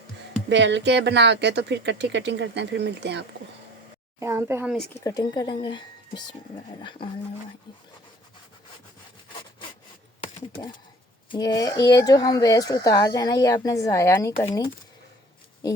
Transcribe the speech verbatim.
Bell के बना के तो फिर इकट्ठी कटिंग करते हैं, फिर मिलते हैं आपको। यहाँ पे हम इसकी कटिंग करेंगे। बिस्मिल्लाहिर्रहमानिर्रहीम। ठीक है, ये ये जो हम वेस्ट उतार रहे हैं ना, ये आपने ज़ाया नहीं करनी।